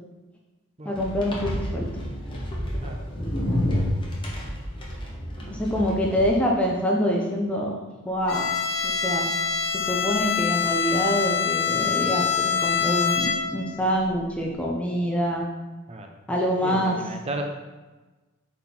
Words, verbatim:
a comprar un puti suelto. Entonces como que te deja pensando diciendo, wow, o sea, se supone que en realidad lo que debería hacer es comprar un, un sándwich, comida, A ver, algo quiero más. complementar